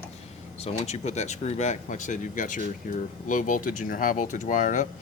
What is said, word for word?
So once you put that screw back, like I said, you've got your, your low voltage and your high voltage wired up.